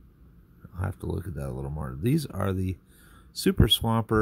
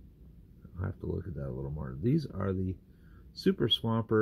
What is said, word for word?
I'll have to look at that a little more. These are the Super Swapper